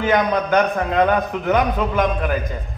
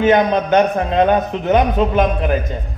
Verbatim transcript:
या मतदारसंघाला सुजलाम सुफलाम करायचे.